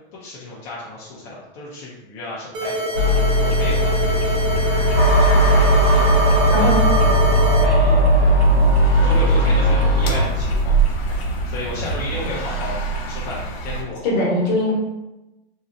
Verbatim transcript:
不吃这种家常的素菜了，都是吃鱼啊什么的。所以我昨天就是意外的情况，所以我下周一定会好好吃饭监督我。是的，你就应。